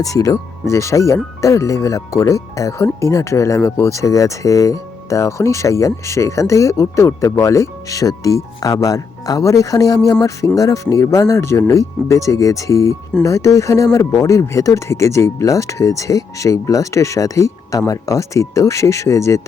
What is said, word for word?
ছিল যে শাইয়ান তার লেভেল আপ করে এখন ইনার রিয়েলামে পৌঁছে গেছে। তখনই শাইয়ান সেখান থেকে উঠতে উঠতে বলে, সত্যি আবার আবার এখানে আমি আমার ফিঙ্গার অফ নির্বাণার জন্যই বেঁচে গেছি, নয়তো এখানে আমার বডির ভেতর থেকে যেই ব্লাস্ট হয়েছে সেই ব্লাস্টের সাথেই আমার অস্তিত্ব শেষ হয়ে যেত।